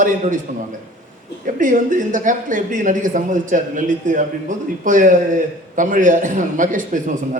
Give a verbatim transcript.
Introduce பண்ணுவாங்க. எப்படி வந்து இந்த கேரக்டரில் எப்படி நடிக்க சம்மதிச்சார் லலித் அப்படின்போது இப்போ தமிழ் மகேஷ் பேசணும் சொன்னார்.